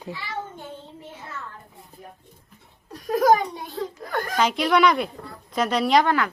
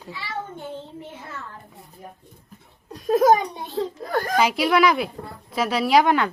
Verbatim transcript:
Cycle बनाबे, चंदनिया बनाबे।